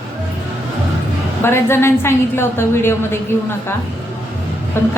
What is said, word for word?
बऱ्याच जणांनी सांगितलं होतं व्हिडिओमध्ये घेऊ नका, पण